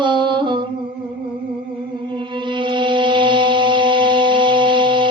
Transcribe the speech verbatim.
Oh